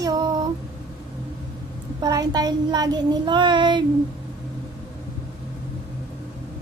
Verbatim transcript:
Yo. Pagpalain tayo lagi ni Lord.